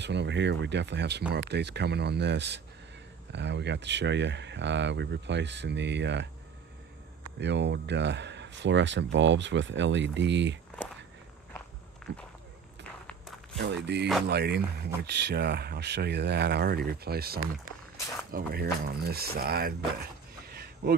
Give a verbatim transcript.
This one over here, we definitely have some more updates coming on this. Uh, we got to show you. Uh, we're replacing the uh, the old uh, fluorescent bulbs with L E D L E D lighting, which uh, I'll show you that. I already replaced some over here on this side, but